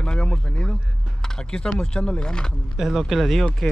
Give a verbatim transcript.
No habíamos venido. Aquí estamos echándole ganas, amigo. Es lo que le digo, que